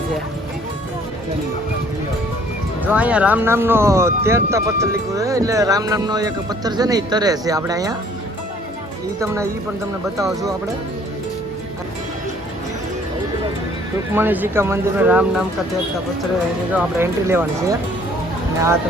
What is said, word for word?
જો અહીંયા રામ નામનો તેરતા પથ્થર લીધું છે, એટલે રામ નામનો એક પથ્થર છે ને એ તરે છે આપણે અહીંયા. એ તમને એ પણ તમને બતાવો છું આપણે. रुक्मणी जी का मंदिर में राम नाम का तेरता पत्थर है, जो આપણે એન્ટ્રી લેવાની છે. અને આ